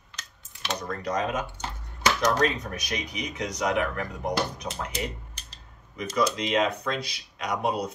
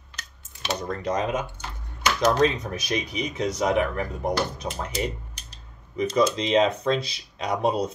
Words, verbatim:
buzzer ring diameter. So I'm reading from a sheet here because I don't remember the model off the top of my head. We've got the uh, French uh, model of